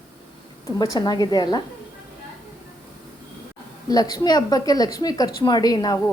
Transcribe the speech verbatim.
ತುಂಬ ಚೆನ್ನಾಗಿದೆ ಅಲ್ಲ. ಲಕ್ಷ್ಮಿ ಹಬ್ಬಕ್ಕೆ ಲಕ್ಷ್ಮಿ ಖರ್ಚು ಮಾಡಿ ನಾವು